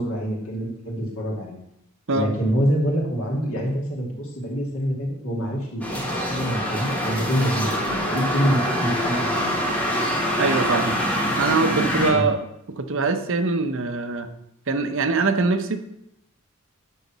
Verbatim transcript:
عينك كأنك بتحب تتفرّج عليه، آه. لكن هو زي ما باقول لك هو عنده يعني أنت مثلًا لو تبُص باريس السنة اللي فاتت هو ما عرفش يأثّر أبدًا على الفريق غير بجون وحيد، بجون وحيد فقط. أيوه فاهمك. أنا كنت ب كنت باحس يعني إن كان يعني أنا كان نِفْسي